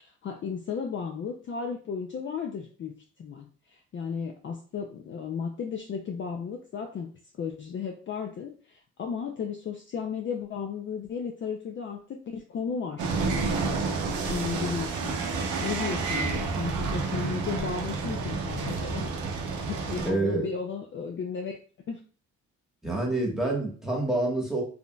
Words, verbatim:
Ha, insana bağımlılık tarih boyunca vardır büyük ihtimal. Yani aslında e, madde dışındaki bağımlılık zaten psikolojide hep vardı. Ama tabii sosyal medya bağımlılığı diye literatürde artık bir konu var. Bununla ilgili ne diyorsunuz? Sanki sosyal medya bağımlısı mısınız acaba? Bir konu bir Ee, onu e, gündeme. Yani ben tam bağımlısı